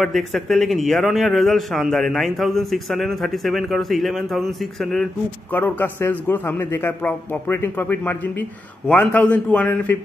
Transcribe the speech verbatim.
देख सकते हैं। लेकिन ईयर ऑन ईयर रिजल्ट शानदार है, nine thousand six hundred thirty seven crore से eleven thousand six hundred to crore का सेल्स ग्रोथ हमने देखा है। ऑपरेटिंग प्रॉफिट मार्जिन भी one thousand two hundred fifty